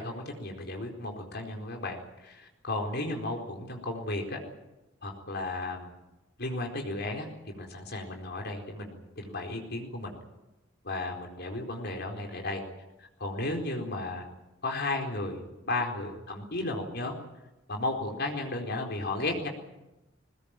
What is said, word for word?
không có trách nhiệm để giải quyết mâu thuẫn cá nhân của các bạn. Còn nếu như mâu thuẫn trong công việc á, hoặc là liên quan tới dự án á, thì mình sẵn sàng mình ngồi ở đây để mình trình bày ý kiến của mình và mình giải quyết vấn đề đó ngay tại đây. Còn nếu như mà có hai người, ba người, thậm chí là một nhóm mà mâu thuẫn cá nhân đơn giản là vì họ ghét nhau,